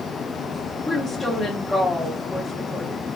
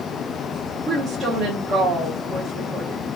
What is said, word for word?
Brimstone and Gall voice recording.